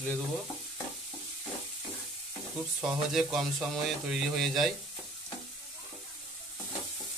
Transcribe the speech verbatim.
তুলে দেবো। খুব সহজে কম সময়ে তৈরি হয়ে যায়।